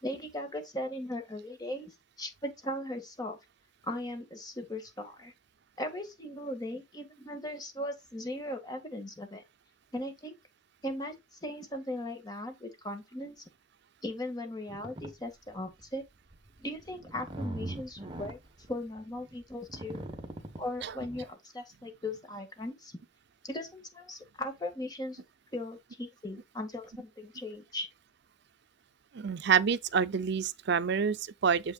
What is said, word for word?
Lady Gaga said in her early days, she would tell herself, I am a superstar. Every single day, even when there was zero evidence of it. And I think, imagine saying something like that with confidence, even when reality says the opposite. Do you think affirmations work for normal people too? Or when you're obsessed like those icons? Because sometimes affirmations feel cheesy until something changes. Mm, Habits are the least glamorous part of